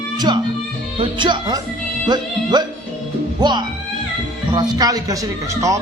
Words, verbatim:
Wah, berat sekali guys ini guys.